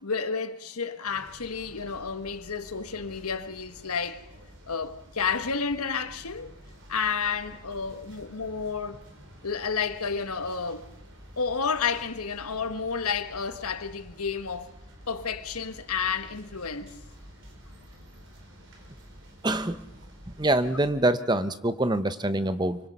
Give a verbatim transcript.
whi- which actually, you know, uh, makes the social media feels like uh, casual interaction and uh, m- more l- like, uh, you know uh, or I can say, you know, or more like a strategic game of perfections and influence. Yeah, and then there's the unspoken understanding about